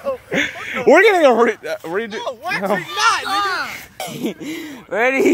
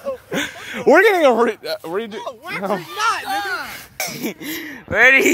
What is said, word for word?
We're getting a. What are you doing? No, we're actually not, nigga. Ready?